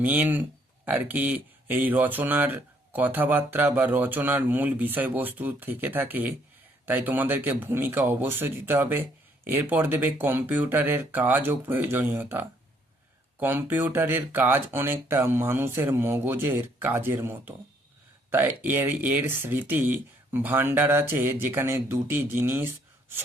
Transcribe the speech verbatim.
Main আর কি এই রচনার কথাবার্তা বা রচনার মূল বিষয়বস্তু থেকে থাকে, তাই তোমাদেরকে ভূমিকা অবশ্যই দিতে হবে। এরপর দেবে কম্পিউটারের কাজ ও প্রয়োজনীয়তা। কম্পিউটারের কাজ অনেকটা মানুষের মগজের কাজের মতো, তাই এর এর স্মৃতি ভাণ্ডার আছে যেখানে দুটি জিনিস